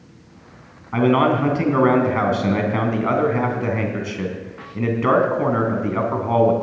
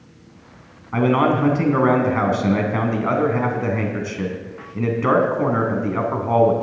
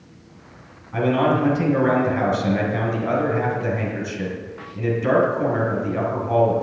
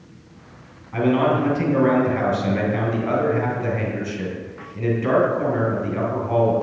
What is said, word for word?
I went on hunting around the house, and I found the other half of the handkerchief in a dark corner of the upper hallway.